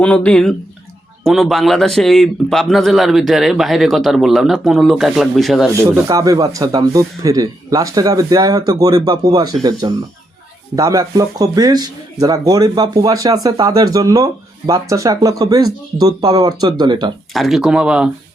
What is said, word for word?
কোনোদিন কোনো বাংলাদেশে এই পাবনা জেলার ভিতরে বাইরে কথা বললাম না, কোনো লোক এক লাখ বিশ হাজার দেবে শুধু কাবে বাচ্চার দাম দুধ ফেরে লাস্টে কাবে দেয় হয়তো গরিব বা প্রবাসীদের জন্য, দাম এক লক্ষ বিশ, যারা গরিব বা প্রবাসী আছে তাদের জন্য বাচ্চা সে এক লক্ষ বিশ দুধ পাবে চোদ্দ লিটার। আর কি কমাবা?